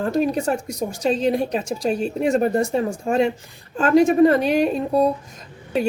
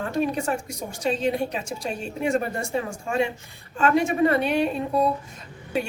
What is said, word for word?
हाँ, तो इनके साथ कोई सॉस चाहिए, नहीं केचप चाहिए, इतने ज़बरदस्त है, मज़ेदार है। आपने जब बनाने हैं इनको